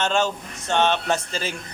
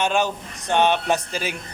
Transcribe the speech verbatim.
araw sa plastering.